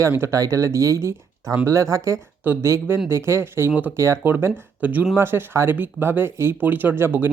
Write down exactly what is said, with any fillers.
আমি তো টাইটেলে দিয়েই দিই, থাম্বনেলে থাকে, তো দেখবেন, দেখে সেই মতো কেয়ার করবেন। তো জুন মাসে সার্বিকভাবে এই পরিচর্যা বোগেন